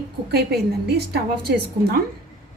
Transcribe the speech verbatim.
Cook అయిపోయిందండి. Stove off చేసుకుందాం.